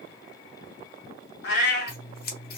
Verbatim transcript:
(no speech)